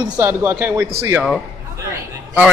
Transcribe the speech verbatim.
Decided to go. I can't wait to see y'all.